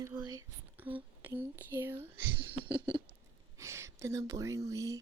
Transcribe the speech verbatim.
my voice. Oh, thank you. Been a boring week.